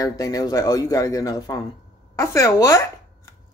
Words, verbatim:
everything. They was like, oh, you got to get another phone. I said, what?